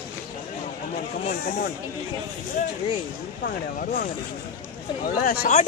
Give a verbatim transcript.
Come on, come on, come on. Hey, இருப்பாங்கடா வருவாங்கடா. அவ்வளவு shot